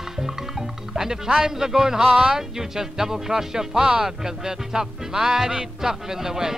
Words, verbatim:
And if times are going hard, you just double-cross your pard, 'cause they're tough, mighty tough in the West.